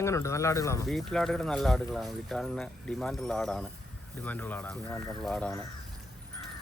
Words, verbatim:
എങ്ങനെയുണ്ട്? നല്ല ആടുകളാണ്. വീട്ടിലാടുകൾ നല്ല ആടുകളാണ്. വീട്ടാടിന് ഡിമാൻഡുള്ള ആടാണ്. ഡിമാൻഡുള്ള ആടാണ് ഡിമാൻഡുള്ള ആടാണ്